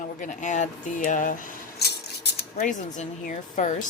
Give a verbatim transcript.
Now we're going to add the uh, raisins in here first.